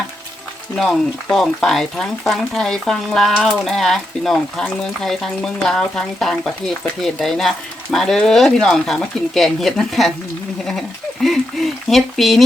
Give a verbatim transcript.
น้องป้องป่ายทั้งฟังไทยฟังลาวนะคะพี่น้องทางเมืองไทยทางเมืองลาวทางต่างประเทศประเทศใดนะมาเด้อพี่น้องค่ะมากินแกงเห็ดนั่นกันเห็ดปีนี้